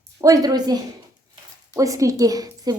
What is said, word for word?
Ось, друзі, ось скільки цибулі.